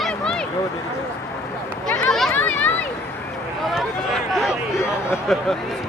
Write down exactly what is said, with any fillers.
Allie, Allie, Allie!